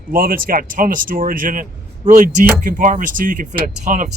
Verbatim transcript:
Love it. It's got a ton of storage in it. Really deep compartments too. You can fit a ton of